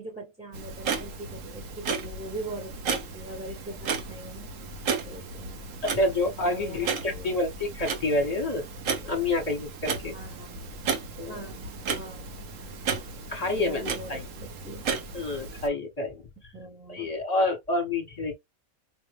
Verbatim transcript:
जो कच्चे आम होते हैं उनकी उसकी चटनी वो भी बहुत अच्छी लगती है अगर इसके साथ खाएंगे। अच्छा जो आगे ग्रीन चटनी बनती है खट्टी वाली है ना अम्मिया का यूज करके हाँ हाँ खाई है मैंने खाई हाँ खाई है खाई है और और मीठे में